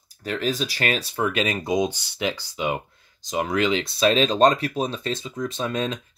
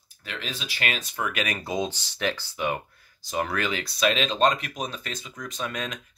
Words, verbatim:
There is a chance for getting gold sticks, though. So I'm really excited. A lot of people in the Facebook groups I'm in